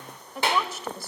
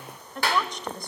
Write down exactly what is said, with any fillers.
attached to the